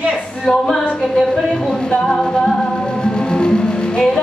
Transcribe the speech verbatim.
Es lo más que te preguntaba.